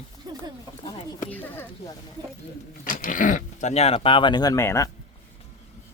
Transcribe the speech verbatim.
สัญญาณป้าไว้ในเฮือนแม่นะ